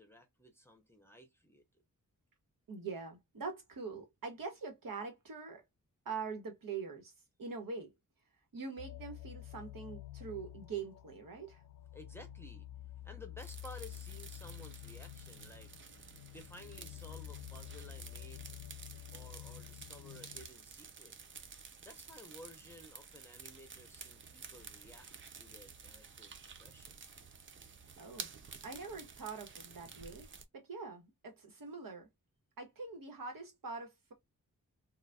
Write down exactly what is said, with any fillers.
interact with something I created. Yeah, that's cool. I guess your character are the players, in a way. You make them feel something through gameplay, right? Exactly. And the best part is seeing someone's reaction, like they finally solve a puzzle I made or, or discover a hidden secret. That's my version of an animator seeing people react to their character's expressions. Oh, I never thought of it that way. But yeah, it's similar. I think the hardest part of